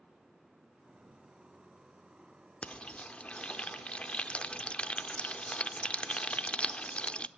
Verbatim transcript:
(no speech)